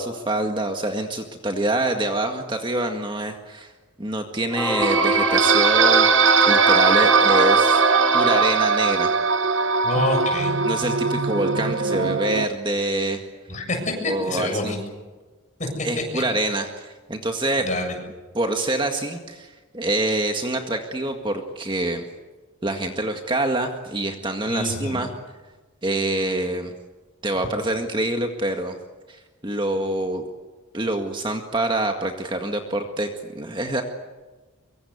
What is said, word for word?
su falda, o sea, en su totalidad, de abajo hasta arriba, no es, no tiene vegetación, literal es pura arena negra. Ok. No es el típico volcán que se ve verde o Se ve así. bonito. Es pura arena. Entonces, Dale. por ser así, eh, es un atractivo porque la gente lo escala y estando en la Ujú. cima, eh, te va a parecer increíble, pero lo, lo usan para practicar un deporte.